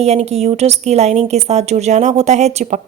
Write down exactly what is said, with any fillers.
यानी कि यूट्रस की लाइनिंग के साथ जुड़ जाना होता है, चिपक